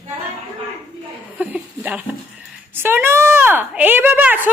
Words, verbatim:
দাঁড়া, শোনো এই বাবা।